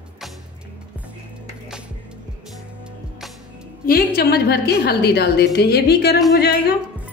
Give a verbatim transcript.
एक चम्मच भर के हल्दी डाल देते हैं, ये भी गर्म हो जाएगा।